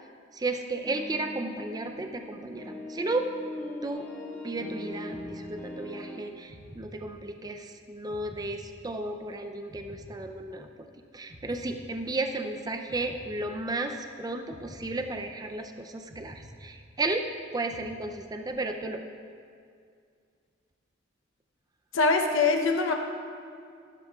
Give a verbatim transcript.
Si es que Él quiere acompañarte, te acompañará. Si no, tú vive tu vida, disfruta tu viaje, no te compliques, no des todo por alguien que no está dando nada por ti. Pero sí, envía ese mensaje lo más pronto posible para dejar las cosas claras. Él puede ser inconsistente, pero tú no. ¿Sabes qué? Yo no...